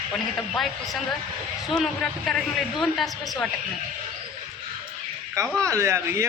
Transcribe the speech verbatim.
पण हे तर बायको संग सोनोग्राफी करायची म्हणजे दोन तास कसं वाटत नाही. कवा